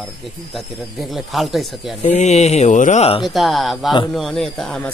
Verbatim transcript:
देखि उतातिर बेग्लै फाल्टै छ त्यहाँ ए हो र यता बाबु अनि यता आमा